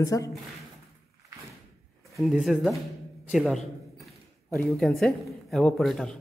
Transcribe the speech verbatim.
sensor, and this is the chiller, or you can say evaporator.